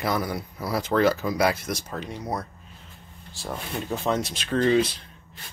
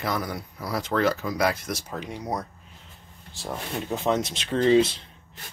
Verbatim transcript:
on, and then I don't have to worry about coming back to this part anymore. So I need to go find some screws,